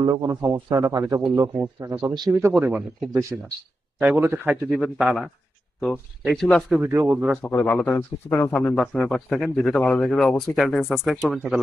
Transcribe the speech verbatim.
পড়লেও কোনো সমস্যা হয় না, পানিতে পড়লেও সমস্যা হয় না, তবে সীমিত পরিমাণে, খুব বেশি না। তাই বলে যে খাইতে দিবেন তা না। তো এই ছিল আজকে ভিডিও। বন্ধুরা সকলে ভালো থাকেন, সুস্থ থাকেন, সামনে বাথরুমের পাশে থাকেন। ভিডিওটা ভালো লাগলে অবশ্যই চ্যানেলটাকে সাবস্ক্রাইব করবেন।